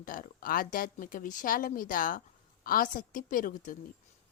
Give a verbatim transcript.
ఉంటారు. ఆధ్యాత్మిక విషయాల మీద ఆసక్తి పెరుగుతుంది.